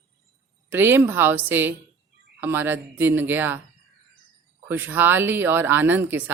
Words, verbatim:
प्रेम भाव से हमारा दिन गया खुशहाली और आनंद के साथ।